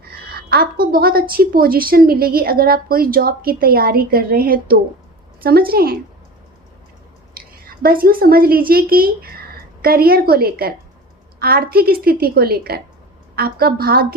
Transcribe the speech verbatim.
आपको बहुत अच्छी पोजीशन मिलेगी अगर आप कोई जॉब की तैयारी कर रहे हैं तो। समझ रहे हैं? बस यूँ समझ लीजिए कि करियर को लेकर, आर्थिक स्थिति को लेकर आपका भाग्य